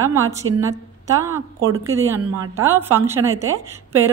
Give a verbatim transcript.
మా చిన్నత్త కొడుకుది అన్నమాట ఫంక్షన్ అయితే పేరు